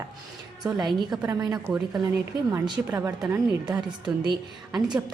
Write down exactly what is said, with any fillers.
So లైంగికపరమైన కోరికలు అనేటివి మనిషి ప్రవర్తనను నిర్ధారిస్తుంది అని చెప్తారు.